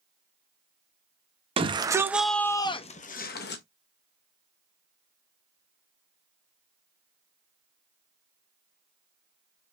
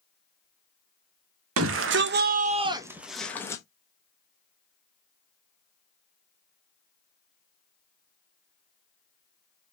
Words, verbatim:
Come on!